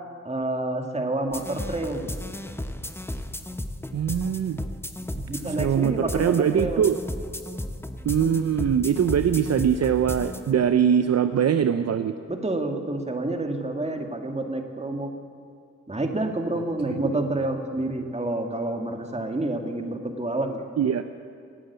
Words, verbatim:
uh, sewa motor trail. Hmm. Bisa sewa motor trail berarti itu. Hmm, itu berarti bisa disewa dari Surabaya ya dong kalau gitu? Betul, betul. Sewanya dari Surabaya dipakai buat naik Bromo. Naik dah ke Bromo, naik motor trail sendiri. Kalau kalau merasa ini ya ingin berpetualang. Iya.